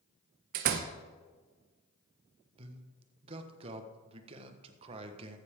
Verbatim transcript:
Then God God began to cry again.